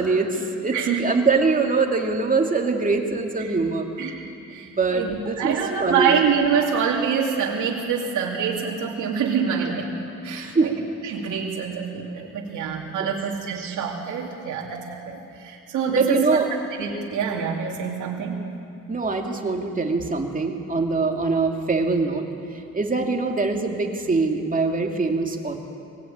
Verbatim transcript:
It's it's I'm telling you, you know, the universe has a great sense of humor. But this I is don't know why funny. universe always uh, makes this uh, great sense of humor in my life. Like great sense of humor. But yeah, all of us just shocked it. Yeah, that's happened. So this But you is such a know, great. Yeah, yeah. You're saying something. no, I just want to tell you something on the on a farewell note. Is that you know there is a big saying by a very famous author